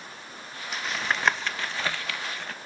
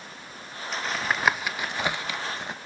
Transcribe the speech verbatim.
(no speech)